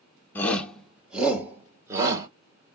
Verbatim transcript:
(no speech)